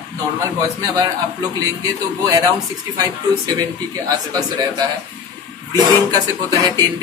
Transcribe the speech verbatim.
Normal voice में अगर आप लोग लेंगे तो वो around sixty five to seventy के आसपास रहता है। ब्रीदिंग का सिर्फ होता है टेन